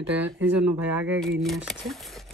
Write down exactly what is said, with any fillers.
এটা এই জন্য ভাই আগে আগে নিয়ে আসছে।